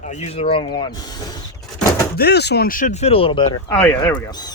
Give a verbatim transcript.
I used the wrong one. This one should fit a little better. Oh yeah, there we go.